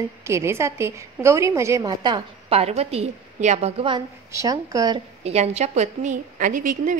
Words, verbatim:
केले जाते. गौरी म्हणजे माता पार्वती या भगवान शंकर यांच्या पत्नी आणि विघ्न